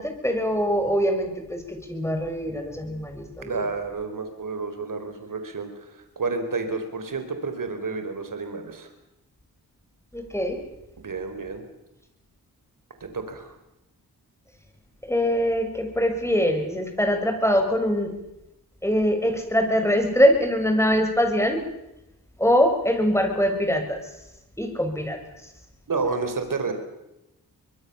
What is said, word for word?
pero obviamente pues qué chimba revivir a los animales también. Claro, es más poderoso la resurrección. Cuarenta y dos por ciento prefiere revivir a los animales. Ok. Bien, bien. Te toca. Eh, ¿qué prefieres? ¿Estar atrapado con un eh, extraterrestre en una nave espacial o en un barco de piratas y con piratas? No, un extraterrestre.